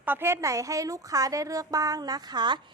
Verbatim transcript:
ประเภทไหนให้ลูกค้าได้เลือกบ้างนะคะ